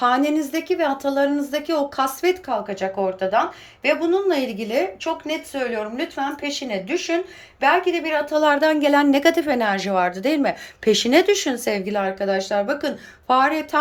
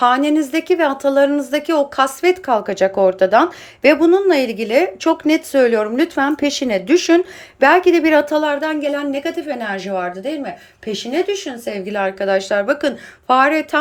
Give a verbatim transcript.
hanenizdeki ve atalarınızdaki o kasvet kalkacak ortadan ve bununla ilgili çok net söylüyorum, lütfen peşine düşün. Belki de bir atalardan gelen negatif enerji vardı değil mi? Peşine düşün sevgili arkadaşlar. Bakın fare tam